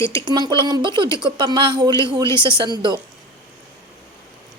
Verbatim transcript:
Titikman ko lang ang bato, di ko pa mahuli-huli sa sandok.